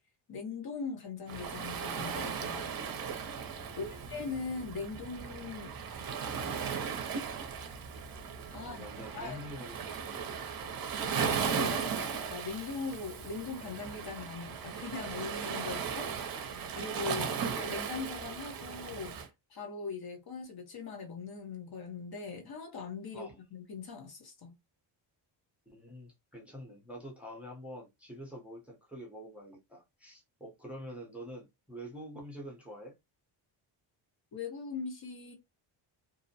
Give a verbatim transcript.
냉동 간장게장인데 원래는 냉동 아, 아, 아 냉동으로 냉동 간장게장이 아니라 그냥 올리는 거고 그리고 냉장고를 하고 바로 이제 꺼내서 며칠 만에 먹는 거였는데 하나도 안 비리고 아, 괜찮았었어. 음, 괜찮네. 나도 다음에 한번 집에서 먹을 땐 그렇게 먹어봐야겠다. 어, 그러면은 너는 외국 음식은 좋아해? 외국 음식